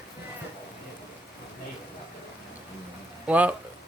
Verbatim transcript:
Well,